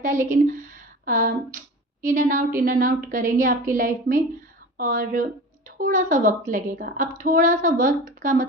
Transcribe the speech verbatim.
है, लेकिन in and out in and out करेंगे आपकी लाइफ में और थोड़ा सा वक्त लगेगा। अब थोड़ा सा वक्त का मतलब